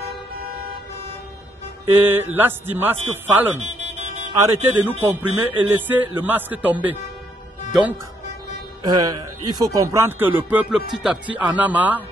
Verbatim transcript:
et l'as du masque fallen. Arrêtez de nous comprimer et laissez le masque tomber. Donc, euh, il faut comprendre que le peuple petit à petit en a marre.